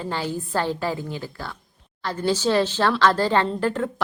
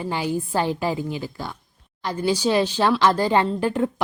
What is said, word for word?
നൈസായിട്ട് അരിഞ്ഞെടുക്കുക. അതിനുശേഷം അത് രണ്ട് ട്രിപ്പ്